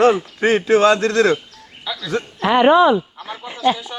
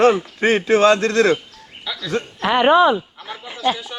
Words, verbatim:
roll three two one zero zero হ্যাঁ role আমার কথা শেষ